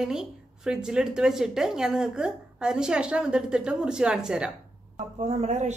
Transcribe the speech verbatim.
ഇനി ഫ്രിഡ്ജിൽ എടുത്ത് വെച്ചിട്ട് ഞാൻ നിങ്ങൾക്ക് അതിനുശേഷം ഇതെടുത്തിട്ട് മുറിച്ച് കാണിച്ചു തരാം. അപ്പോൾ നമ്മുടെ